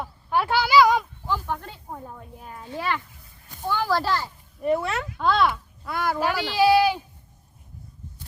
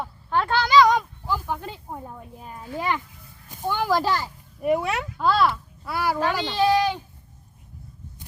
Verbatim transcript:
હરખા મે ઓમ ઓમ પકડી ઓય લાવ લે લે ઓમ વધાય એવું એમ હા હા રોડ